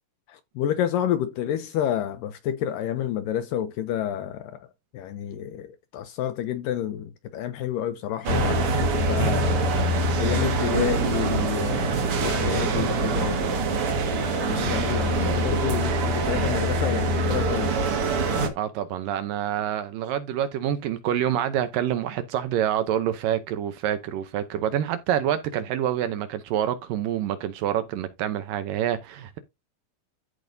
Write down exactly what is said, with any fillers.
بقول لك يا صاحبي، كنت لسه بفتكر ايام المدرسه وكده. يعني اتأثرت جدا، كانت ايام حلوه قوي بصراحه. ايام ابتدائي واعدادي وكده. انت برضو كنت في ايام المدرسه ولا كنت في فتره تانية؟ اه طبعا، لا انا لغايه دلوقتي ممكن كل يوم عادي اكلم واحد صاحبي اقعد اقول له فاكر وفاكر وفاكر. وبعدين حتى الوقت كان حلو قوي، يعني ما كانش وراك هموم، ما كانش وراك انك تعمل حاجه. هي